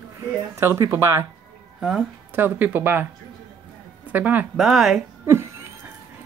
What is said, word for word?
Yeah. Tell the people bye. Huh? Tell the people bye. Say bye. Bye.